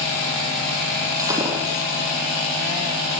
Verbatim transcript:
(no speech)